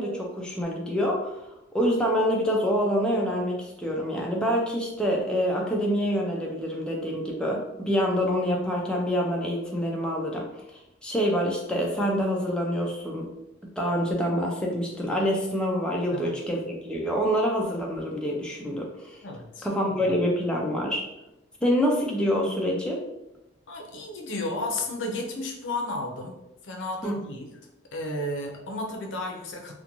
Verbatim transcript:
da çok hoşuma gidiyor. O yüzden ben de biraz o alana yönelmek istiyorum yani. Belki işte e, akademiye yönelebilirim dediğim gibi. Bir yandan onu yaparken bir yandan eğitimlerimi alırım. Şey var işte, sen de hazırlanıyorsun. Daha önceden bahsetmiştin. ALES sınavı var, yılda üç kez ekliyor. Onlara hazırlanırım diye düşündüm. Evet. Kafamda böyle bir plan var. Senin nasıl gidiyor o süreci? Ha, iyi gidiyor. Aslında yetmiş puan aldım. Fena Hı. da değil. Ee, ama tabii daha yüksek